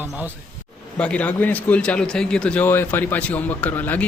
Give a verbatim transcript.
આવશે. બાકી રાઘવીની સ્કૂલ ચાલુ થઈ ગઈ તો જો એ ફરી પાછી હોમવર્ક કરવા લાગી.